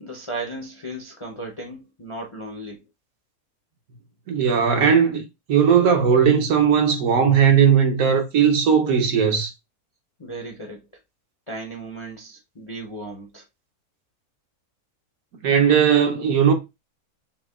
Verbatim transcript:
The silence feels comforting, not lonely. Yeah, and you know, the holding someone's warm hand in winter feels so precious. Very correct. Tiny moments, big warmth. And uh, you know,